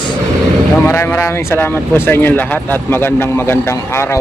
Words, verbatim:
So, maraming maraming salamat po sa inyong lahat at magandang magandang araw